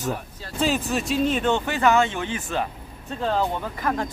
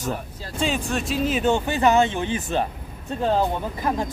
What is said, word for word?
这次经历都非常有意思，这个我们看看。